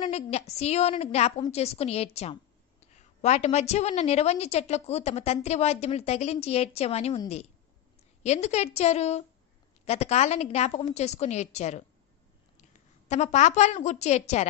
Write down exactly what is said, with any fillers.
సియోనును జ్ఞాపకం చేసుకుని ఏడ్చాం. వాటి మధ్య ఉన్న నిరవంజి చెట్లకు తమ తంత్రివాద్యములు తగిలించి ఏడ్చామని ఉంది. ఎందుకు ఏడ్చారు? గత కాలాన్ని జ్ఞాపకం చేసుకుని ఏడ్చారు. తమ పాపాలను గుర్చి ఏడ్చారా?